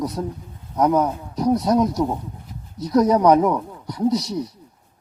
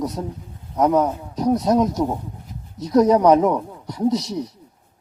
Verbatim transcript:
그것은 아마 평생을 두고 이거야말로 반드시